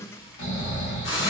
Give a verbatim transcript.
(no speech)